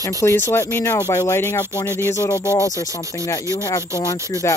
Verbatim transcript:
And please let me know by lighting up one of these little balls or something that you have gone through that